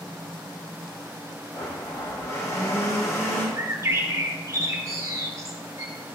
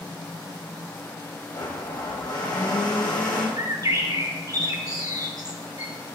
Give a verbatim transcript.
(no speech)